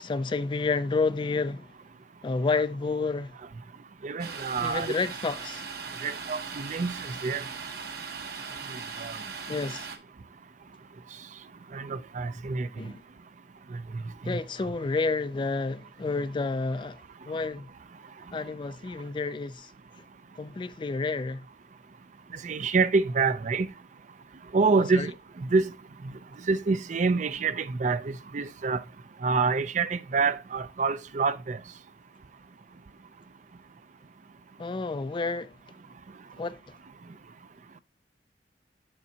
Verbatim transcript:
some Siberian roe deer, uh, wild boar, Even even uh, red fox. red fox lynx is there. And, uh, Yes, it's kind of fascinating when these yeah, things it's come. so rare the or the uh, wild animals living there is completely rare. This Asiatic bear, right? Oh, Uh, this sorry. this this is the same Asiatic bear. This this uh, uh, Asiatic bear are called sloth bears. Oh, where? What?